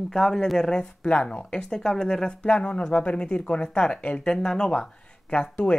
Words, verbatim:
Un cable de red plano. Este cable de red plano nos va a permitir conectar el Tecna Nova que actúe